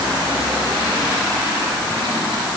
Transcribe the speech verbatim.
(no speech)